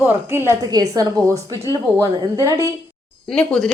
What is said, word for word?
ഉറക്കില്ലാത്ത കേസാണ്, ഇപ്പോൾ ഹോസ്പിറ്റലിൽ പോവാന്ന്. എന്തിനാടി എന്നെ കുതിര